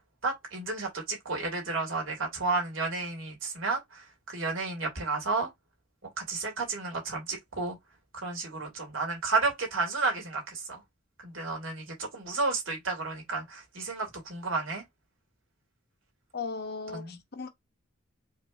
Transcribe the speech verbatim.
딱 인증샷도 찍고 예를 들어서 내가 좋아하는 연예인이 있으면 그 연예인 옆에 가서 뭐 같이 셀카 찍는 것처럼 찍고 그런 식으로 좀 나는 가볍게 단순하게 생각했어. 근데 너는 이게 조금 무서울 수도 있다 그러니까 네 생각도 궁금하네. 어, 어떤?